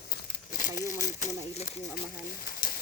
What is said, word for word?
Itayo muna ilos yung amahan.